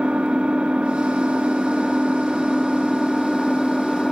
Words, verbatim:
(no speech)